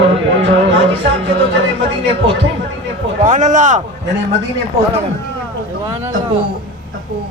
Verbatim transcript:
हाजी साहब जो तो जने मदीने पहुंचो सुभान अल्लाह जने मदीने पहुंचो तो को